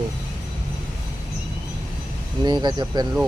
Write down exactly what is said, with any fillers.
นี่ก็จะเป็นรูป